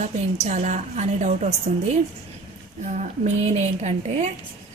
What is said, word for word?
పెంచాలా అనే డౌట్ వస్తుంది. మెయిన్ ఏంటంటే